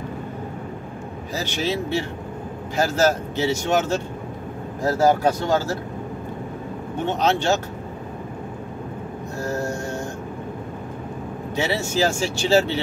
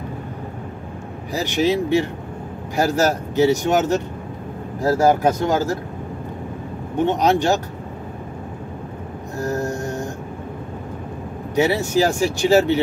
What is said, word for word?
Her şeyin bir perde gerisi vardır. Perde arkası vardır. Bunu ancak e, derin siyasetçiler bilir.